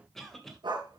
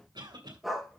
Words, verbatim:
(no speech)